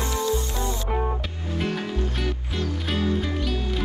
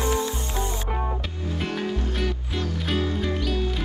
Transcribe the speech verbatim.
(no speech)